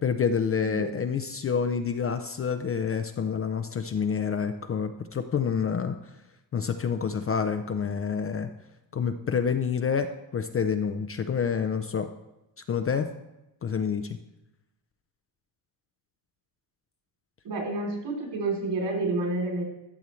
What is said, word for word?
per via delle emissioni di gas che escono dalla nostra ciminiera, ecco. Purtroppo non, non sappiamo cosa fare, come, come prevenire queste denunce, come, non so, secondo te cosa mi dici? Beh, innanzitutto ti consiglierei di rimanere nel